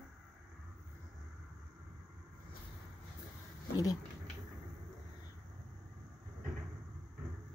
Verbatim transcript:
Miren.